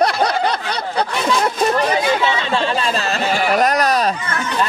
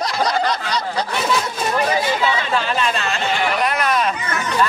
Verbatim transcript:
Wala na. Wala na.